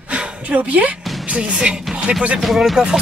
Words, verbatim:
Tu l'as oublié? Je l'ai laissé. Je l'ai posé pour ouvrir le coffre.